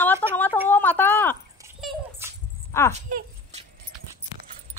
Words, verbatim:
Hamat to, hamat to, mata. Ah.